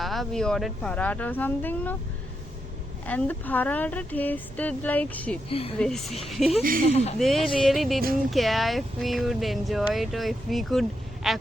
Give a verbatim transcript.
We ordered paratha or something, no? And the paratha tasted like shit, basically. They really didn't care if we would enjoy it or if we could